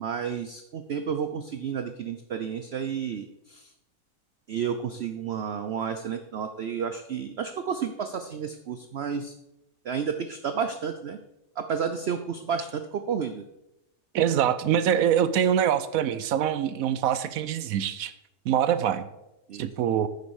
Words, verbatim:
Mas com o tempo eu vou conseguindo adquirindo experiência e, e eu consigo uma, uma excelente nota. E eu acho que acho que eu consigo passar sim nesse curso, mas ainda tem que estudar bastante, né? Apesar de ser um curso bastante concorrido. Exato, mas eu, eu tenho um negócio pra mim, só não, não faça quem desiste. Uma hora vai. Isso. Tipo,